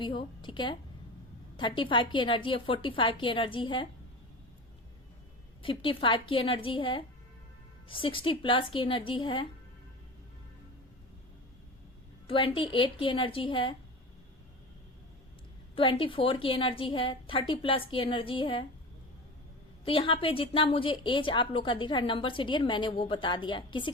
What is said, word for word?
भी हो, ठीक है। थर्टी फाइव की एनर्जी है, फोर्टी फाइव की एनर्जी है, फिफ्टी फाइव की एनर्जी है, सिक्सटी प्लस की एनर्जी है, ट्वेंटी एट की एनर्जी है, ट्वेंटी फोर की एनर्जी है, थर्टी प्लस की एनर्जी है। तो यहाँ पे जितना मुझे एज आप लोग का दिख रहा है नंबर से डियर, मैंने वो बता दिया। किसी